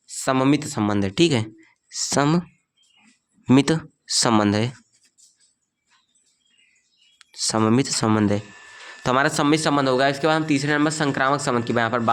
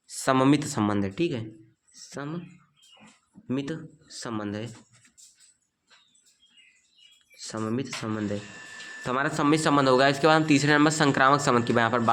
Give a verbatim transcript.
सममित संबंध है, ठीक है, सममित संबंध है, सममित संबंध है। तो हमारा सममित संबंध होगा। इसके बाद हम तीसरे नंबर संक्रामक संबंध की यहाँ पर